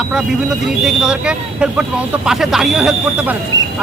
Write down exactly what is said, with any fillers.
আপনারা বিভিন্ন জিনিস দিয়ে কিন্তু তাদেরকে হেল্প করতে পারেন, তো পাশে দাঁড়িয়েও হেল্প করতে পারেন।